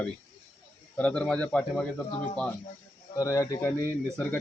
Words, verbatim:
खरं तर माझ्या पाठीमागे जर तुम्ही पाहाल तर या ठिकाणी निसर्ग